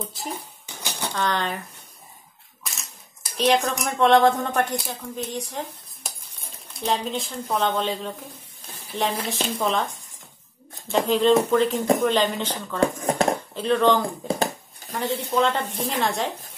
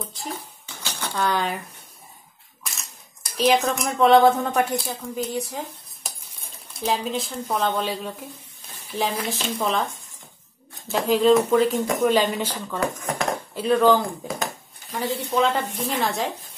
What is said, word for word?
করছি। আর এই এক রকমের পলা বাঁধানো পাঠিয়েছে, এখন বেরিয়েছে ল্যামিনেশন পলা বলে এগুলোকে, ল্যামিনেশন পলা। দেখো এগুলোর উপরে কিন্তু পুরো ল্যামিনেশন করা, এগুলো রং উঠবে, মানে যদি পলাটা ভেঙে না যায়